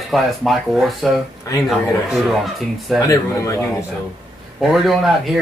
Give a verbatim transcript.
Class Michael Orso. I ain't never I'm a recruiter on Team seven. I never went to my unit, so. What we're doing out here